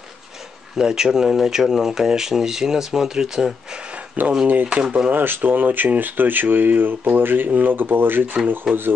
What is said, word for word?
Да, черный на черном, конечно, не сильно смотрится. Но он мне тем понравился, что он очень устойчивый и положи... много положительных отзывов.